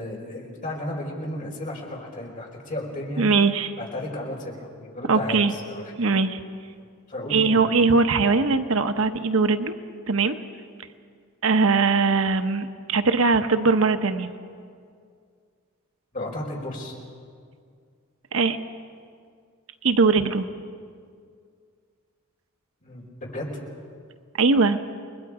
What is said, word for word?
البتاع اللي انا بجيب منه الاسئله عشان لو هت- لو احتجتيها قدام يعني ماشي بعتها لك على الواتساب يبقى رد عليا اوكي بس لو في ماشي فقولي ايه هو ايه هو الحيوان اللي انت لو قطعت ايده ورجله تمام آم، هترجع تكبر مرة تانية لو قطعت البورصه آه، ايده ورجله مم، ده بجد؟ ايوه